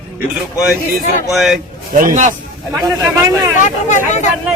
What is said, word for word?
वीस रुपये, तीस रुपये, पन्नास